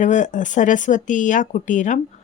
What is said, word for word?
सरस्वती या कुटीरम